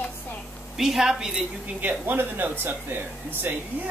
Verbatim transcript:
Yes, sir. Be happy that you can get one of the notes up there and say, yeah.